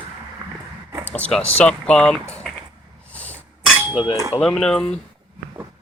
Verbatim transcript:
Also got a sump pump, a little bit of aluminum.